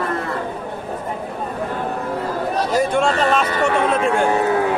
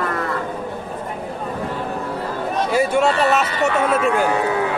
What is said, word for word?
এই জোড়াটা লাস্ট কত হলে দেবেন?